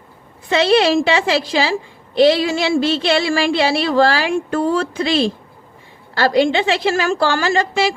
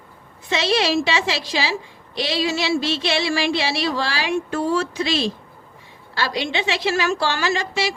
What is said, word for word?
सही है। Intersection A union B के एलिमेंट यानी वन टू थ्री। अब इंटरसेक्शन में हम कॉमन रखते हैं